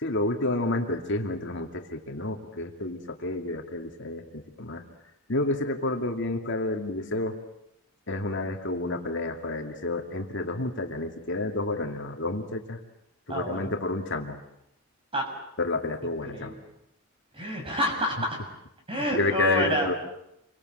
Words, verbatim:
Sí, lo último del momento, el chisme entre los muchachos, y que no, porque esto hizo aquello, y aquel hizo esto, y qué más. Lo único que sí recuerdo bien claro del liceo es una vez que hubo una pelea fuera del liceo entre dos muchachas, ni siquiera dos varones, no, dos muchachas, Ah, supuestamente bueno. por un chamba. Ah. Pero la pelea estuvo buena, chamba. Yo me ¿Cómo quedé viendo. era?